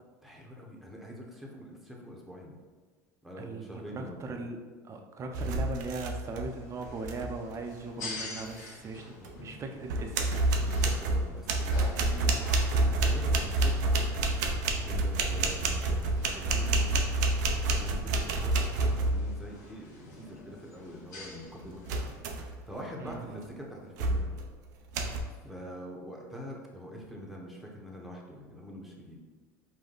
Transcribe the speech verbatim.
حلو قوي. انا عايز اكتشفه اكتشفه اسبوعين على شهرين. كاركتر ال... اه كاركتر اللعبه اللي هي استوعبت ان هو جوه لعبه وعايز يخرج منها، بس مش مش فاكر الاسم. زي ايه تيزر كده في الاول اللي هو الكوبي، فواحد بعت المزيكا بتاعت الفيلم، فوقتها هو ايه الفيلم ده مش فاكر ان انا لوحده، انا مش جديد